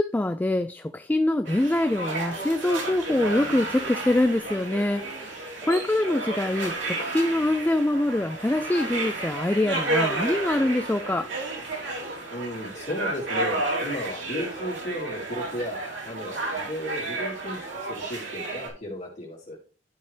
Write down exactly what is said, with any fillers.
スーパーで食品の原材料や製造方法をよくチェックしてるんですよね。これからの時代、食品の安全を守る新しい技術やアイデアには何があるんでしょうか？うん、そうですね。今、流通チェーンの記録や、あの、自動自動品質するシステムが広がっています。